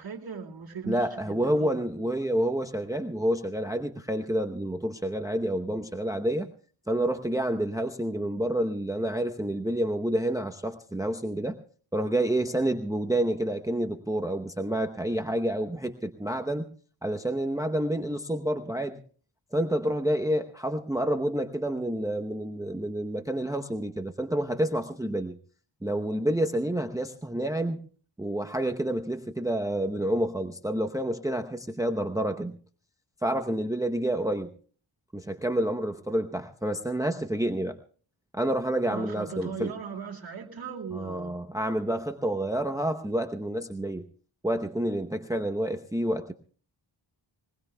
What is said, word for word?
حاجة مفيدة لأ، جدًا وهو طبعًا. ال وهي وهو شغّال وهو شغّال عادي، تخيّل كده الموتور شغّال عادي أو البامب شغّالة عادية، فأنا رُحت جاي عند الhousing من برّه اللي أنا عارف إن البلية موجودة هنا على الشافت في الhousing ده، باروح جاي إيه، ساند بوداني كده أكنّي دكتور أو بسماعة أي حاجة أو بحتّة معدن، علشان المعدن بينقل الصوت برضه عادي، فأنت تروح جاي إيه، حاطط مقرّب ودنك كده من ال من ال من المكان الhousing كده، فأنت م هتسمع صوت البلية، لو البلية سليمة هتلاقي صوتها ناعم وحاجة كده بتلِف كده بنعومة خالص، طب لو فيها مشكلة هتحس فيها دردرة كده، فاعرف إن البلية دي جاية قريب، مش هتكمّل العمر الافتراضي بتاعها، فما استناهاش تفاجئني بقى، أنا أروح أنا جاي آه، عامل لها صيانة في ال فتغيّرها بقى ساعتها و آه، أعمل بقى خطة وأغيّرها في الوقت المناسب ليّا، وقت يكون الإنتاج فعلًا واقف فيه وقت